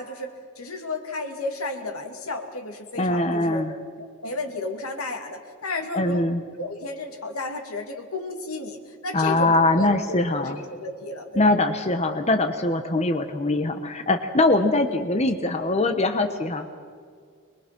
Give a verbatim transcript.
就是只是说开一些善意的玩笑，这个是非常就是嗯没问题的，无伤大雅的。但是说如果嗯，有一天真吵架，他指着这个攻击你，那这种就啊，那是哈，是有问题了，那对。倒是哈，那倒是，我同意我同意哈。呃，那我们再举个例子哈，我我比较好奇哈，